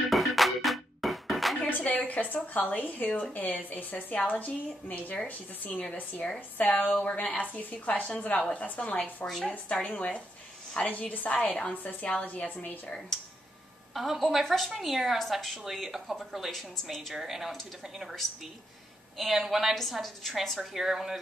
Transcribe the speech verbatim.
I'm here today with Crystal Cully, who is a sociology major. She's a senior this year. So we're going to ask you a few questions about what that's been like for sure. you, starting with, how did you decide on sociology as a major? Um, well, my freshman year, I was actually a public relations major, and I went to a different university. And when I decided to transfer here, I wanted